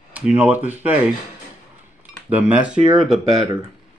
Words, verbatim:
You know what to say. The messier, the better.